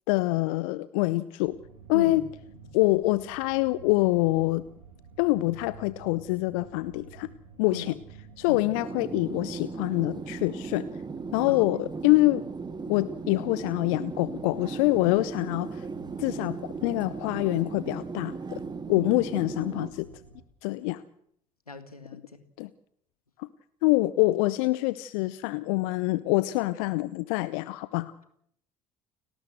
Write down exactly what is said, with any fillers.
的为主，因为嗯我我猜我因为我不太会投资这个房地产，目前，所以我应该会以我喜欢的去选。然后我因为我以后想要养狗狗，所以我又想要至少那个花园会比较大的。我目前的想法是这这样。了解了解。对，好，那我我我先去吃饭，我们我吃完饭我们再聊，好不好？